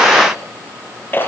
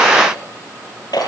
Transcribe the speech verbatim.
(no speech)